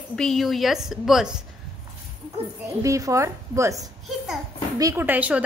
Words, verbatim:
B U S bus. B for बस. B कुठे आहे शोधा.